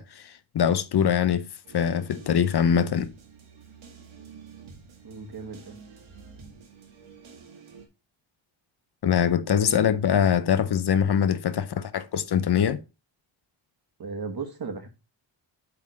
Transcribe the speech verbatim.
ده أسطورة يعني في, في التاريخ عامة. مم، جامد ده. أنا كنت عايز أسألك بقى، تعرف إزاي محمد الفاتح فتح القسطنطينية؟ آه، بص انا بحب